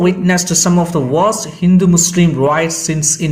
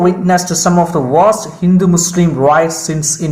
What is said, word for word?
witnessed some of the worst Hindu-Muslim riots since in